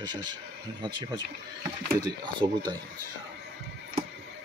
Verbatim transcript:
よしよし、はちはち出て遊ぶたいんですよ。